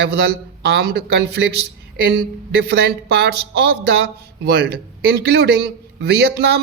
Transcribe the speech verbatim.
several armed conflicts in different parts of the world, including Vietnam